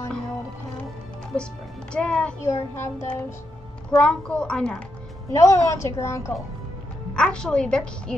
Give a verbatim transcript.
on your old account. Whispering Death. You already have those. Gronkle. I know. No one wants a Gronkle. Actually, they're cute.